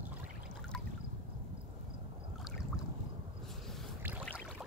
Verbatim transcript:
(no speech)